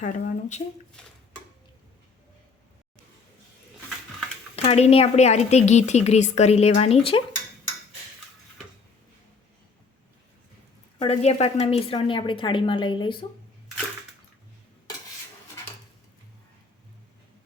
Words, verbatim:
ઠારવાનું છે. થાળીને આપણે આ રીતે ઘીથી ગ્રીસ કરી લેવાની છે. અડદિયા પાકના મિશ્રણને આપણે થાળીમાં લઈ લઈશું.